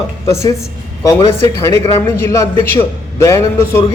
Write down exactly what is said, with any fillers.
तसेच काँग्रेसचे ठाणे ग्रामीण जिल्हा अध्यक्ष दयानंद सोरगे